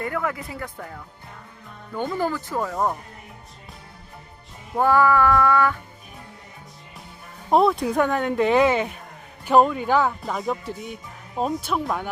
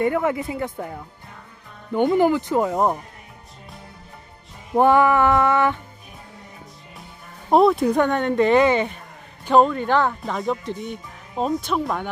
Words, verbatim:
내려가게 생겼어요. 너무너무 추워요. 와, 어우, 등산하는데 겨울이라 낙엽들이 엄청 많아요.